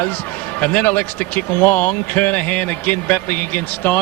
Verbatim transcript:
And then elects to kick long. Kernahan again battling against Stein.